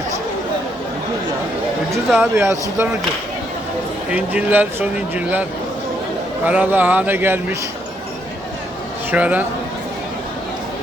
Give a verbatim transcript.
Ucuz abi ya, sudan ucuz. İncirler, son incirler. Karalahane gelmiş. Şöyle